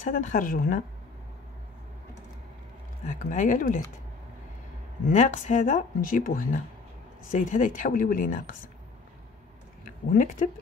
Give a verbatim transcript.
هذا نخرجو هنا راك معايا الولاد. الناقص هذا نجيبو هنا، الزايد هذا يتحول يولي ناقص ونكتب